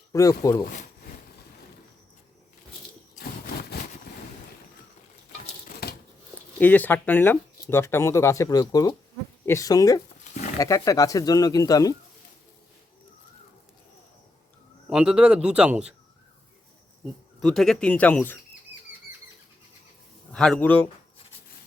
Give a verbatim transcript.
প্রয়োগ করব। এই যে সারটা নিলাম, দশটার মতো গাছে প্রয়োগ করব। এর সঙ্গে এক একটা গাছের জন্য কিন্তু আমি অন্তত দু চামচ দু থেকে তিন চামচ হাড় গুঁড়ো